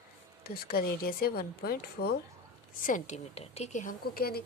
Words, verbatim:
तो इसका रेडियस है वन पॉइंट फोर सेंटीमीटर। ठीक है, हमको क्या